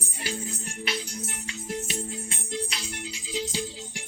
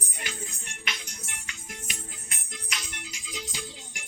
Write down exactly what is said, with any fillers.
(no speech)